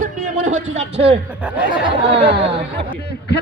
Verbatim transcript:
মনে হচ্ছে যাচ্ছে